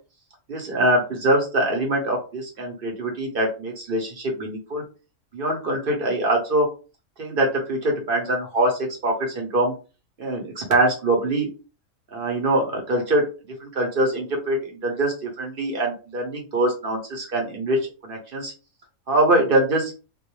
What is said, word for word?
This uh, preserves the element of risk and creativity that makes relationship meaningful. Beyond conflict, I also think that the future depends on how six pocket syndrome uh, expands globally. Uh, you know, uh, culture, different cultures interpret intelligence differently, and learning those nuances can enrich connections. However, intelligence